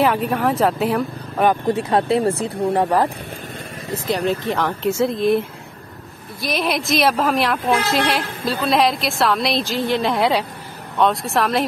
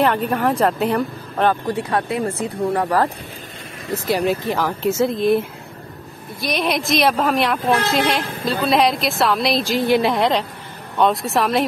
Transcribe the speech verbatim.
आगे कहाँ जाते हैं हम और आपको दिखाते हैं मस्जिद नूनाबाद इस कैमरे की आंख के जरिए। ये है जी, अब हम यहाँ पहुँचे हैं बिल्कुल नहर के सामने ही जी, ये नहर है और उसके सामने ही